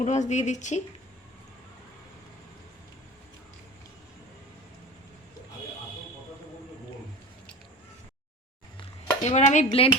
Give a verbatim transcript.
Noodles দিয়ে দিচ্ছি। এবার আমি ব্লেন্ড